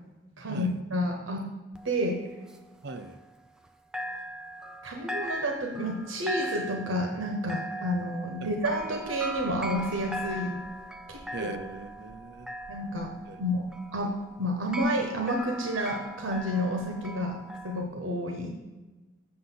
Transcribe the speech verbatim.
感があって、はい、食べ物だと、まあ、チーズとかなんかあのデザート系にも合わせやすい、結構なんかもうあ、まあ、甘い甘口な感じのお酒がすごく多い